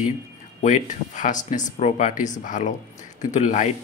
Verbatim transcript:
wait fastness properties ভালো, কিন্তু light